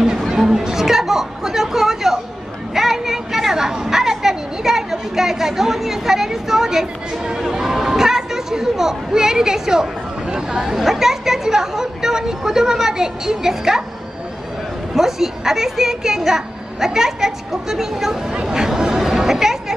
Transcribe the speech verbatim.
しかもこの工場、来年からは新たににだいの機械が導入されるそうです。パート主婦も増えるでしょう。私たちは本当にこのままでいいんですか？もし安倍政権が私たち国民の私たち